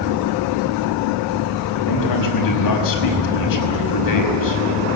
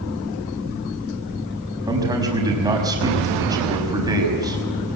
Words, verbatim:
One time we did not speak to each other for days.